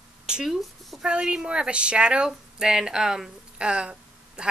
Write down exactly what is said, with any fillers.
two will probably be more of a shadow than um, uh,